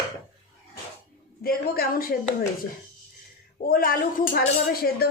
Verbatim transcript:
দেখবো কেমন সেদ্ধ হয়েছে। ওল আলু খুব ভালোভাবে সেদ্ধ